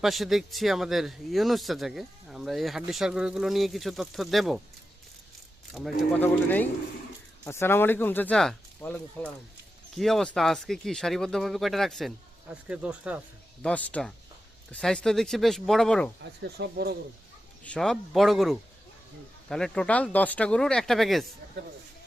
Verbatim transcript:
পাশে দেখছি আমাদের ইউনুস চাচাকে, আমরা এই হাড্ডিসার গরুগুলো নিয়ে কিছু তথ্য দেব। আমরা একটু কথা বলে নেই। আসসালামু আলাইকুম চাচা। ওয়ালাইকুম সালাম। কি অবস্থা? আজকে কি সারিবদ্ধভাবে কয়টা রাখছেন? আজকে দশটা আছে। দশটা? তো সাইজ তো দেখছি বেশ বড় বড়। আজকে সব বড় গরু। সব বড় গরু? তাহলে টোটাল দশটা গরুর একটা প্যাকেজ।